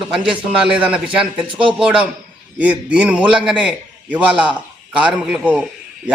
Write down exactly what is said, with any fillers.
పనిచేస్తున్నా లేదన్న విషయాన్ని తెలుసుకోకపోవడం, ఈ దీని మూలంగానే ఇవాళ కార్మికులకు